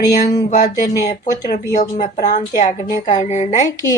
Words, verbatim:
प्रियंवद ने पुत्र वियोग में प्राण त्यागने का निर्णय किया।